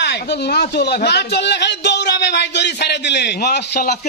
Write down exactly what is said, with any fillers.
না চলে না চললে খালি দৌড়াবে ভাই দড়ি ছেড়ে দিলে। মাশাআল্লাহ।